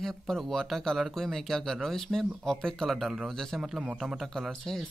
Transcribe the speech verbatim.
पर water colour को ही मैं क्या कर रहा हूँ, इसमें ओपेक कलर डाल रहा हूँ। जैसे मतलब मोटा मोटा कलर से